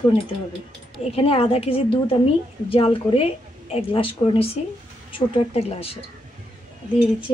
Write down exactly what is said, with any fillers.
করে নিতে হবে। এখানে আধা কেজি দুধ আমি জাল করে এক গ্লাস করে নিয়েছি, ছোট একটা গ্লাসের দিয়ে দিচ্ছি